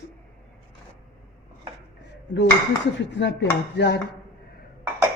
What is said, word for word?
L'autre, ça fait un peu à